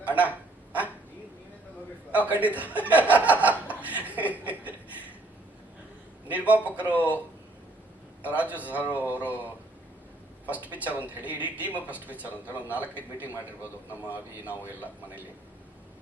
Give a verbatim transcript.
ಅಣ್ಣ ಖಂಡಿತ ನಿರ್ಮಾಪಕರು ರಾಜು ಸರ್ ಅವರು ಫಸ್ಟ್ ಪಿಕ್ಚರ್ ಅಂತ ಹೇಳಿ ಇಡೀ ಟೀಮ್ ಫಸ್ಟ್ ಪಿಕ್ಚರ್ ಅಂತ ಹೇಳಿ ಒಂದು ನಾಲ್ಕೈದು ಮೀಟಿಂಗ್ ಮಾಡಿರ್ಬೋದು ನಮ್ಮ ಅಭಿ ನಾವು ಎಲ್ಲ ಮನೇಲಿ.